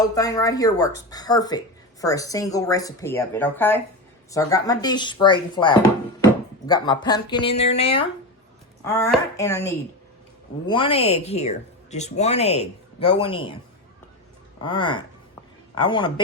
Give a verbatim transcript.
whole thing right here works perfect for a single recipe of it, okay? So I got my dish sprayed in flour. I've got my pumpkin in there now. All right, and I need one egg here. Just one egg going in. All right. I want to